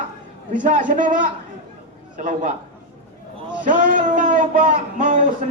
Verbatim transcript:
bisa senapa? Selauba. Selauba mau